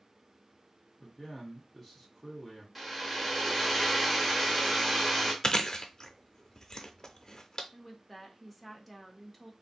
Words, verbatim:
Again, this is clearly a... And with that, he sat down and told